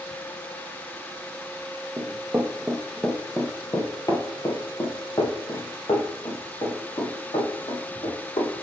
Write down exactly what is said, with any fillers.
(no speech)